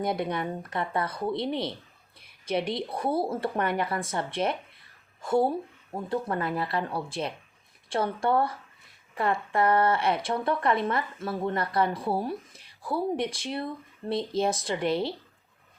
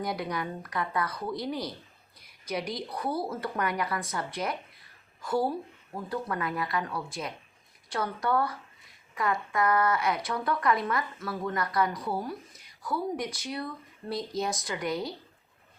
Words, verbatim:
dengan kata who ini. Jadi who untuk menanyakan subjek, whom untuk menanyakan objek. Contoh kata eh, contoh kalimat menggunakan whom. Whom did you meet yesterday?